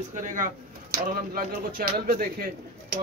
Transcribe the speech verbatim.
करेगा और अल्हम्दुलिल्लाह अगर वो चैनल पे देखे